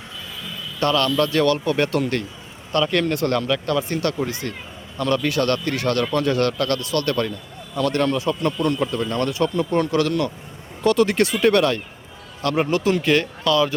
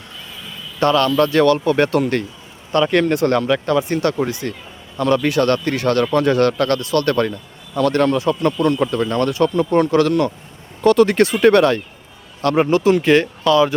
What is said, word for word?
তারা আমরা যে অল্প বেতন দিই তারা কেমনে চলে? আমরা একটা আবার চিন্তা করেছি, আমরা বিশ হাজার তিরিশ হাজার পঞ্চাশ হাজার টাকাতে চলতে পারি না, আমাদের আমরা স্বপ্ন পূরণ করতে পারি না। আমাদের স্বপ্ন পূরণ করার জন্য কত দিকে ছুটে বেড়াই আমরা নতুনকে পাওয়ার জন্য।